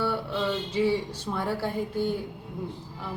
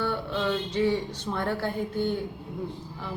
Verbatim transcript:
जे स्मारक आहे ते